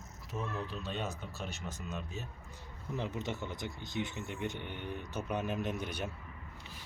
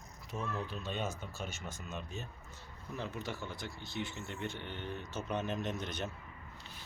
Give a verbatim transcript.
Tohum olduğunda yazdım karışmasınlar diye. Bunlar burada kalacak. iki üç günde bir e, toprağı nemlendireceğim.